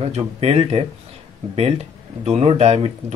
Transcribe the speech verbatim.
जो बेल्ट है, बेल्ट दोनों डायमीटर